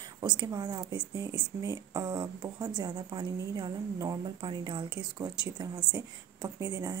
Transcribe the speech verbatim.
उसके बाद आप इसने इसमें बहुत ज़्यादा पानी नहीं डालना, नॉर्मल पानी डाल के इसको अच्छी तरह से पकने देना है।